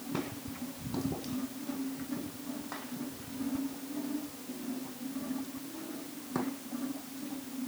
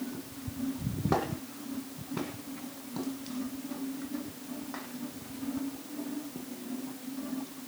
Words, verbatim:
(no speech)